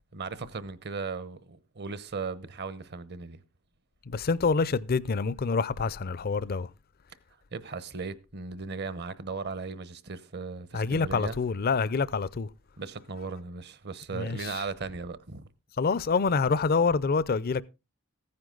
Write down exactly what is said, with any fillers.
معرفة اكتر من كده و- ولسه بنحاول نفهم الدنيا دي. بس انت والله شدتني، انا ممكن اروح ابحث عن الحوار ده. ابحث، لقيت ان الدنيا جاية معاك دور على اي ماجستير في في هجيلك على اسكندرية. طول، لا هجيلك على طول. باشا تنورنا يا باشا، بس لينا ماشي. قعدة تانية بقى. خلاص اه، ما انا هروح ادور دلوقتي واجيلك.